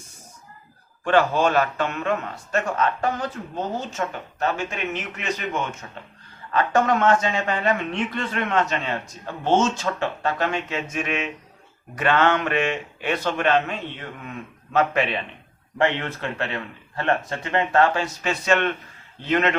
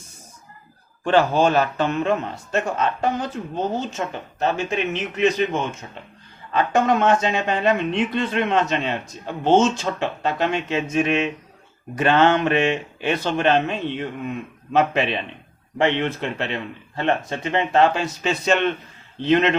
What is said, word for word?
पूरा whole atom रो मास देखो atom होची बहुत छोट ता भीतर न्यूक्लियस भी बहुत छोट आटम रो मास जानिया पहिले हम न्यूक्लियस रो मास जानिया अछि बहुत छोट ताको हम केजी रे ग्राम रे ए सब रे हम माप परियानी बा यूज कर परियानी हला सेति पय ता पय स्पेशल यूनिट